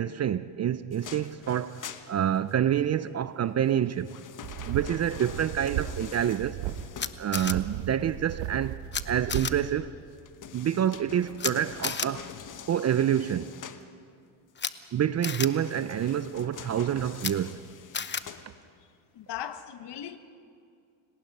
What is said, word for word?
instinct, instincts for uh, convenience of companionship, which is a different kind of intelligence uh, that is just and as impressive because it is product of a co-evolution between humans and animals over thousands of years. That's really